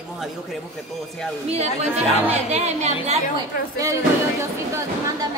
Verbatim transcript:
A Dios queremos que todo sea dulce. Mire, pues déjenme, déjenme hablar, pues. Yo digo, yo, Diosito, mándame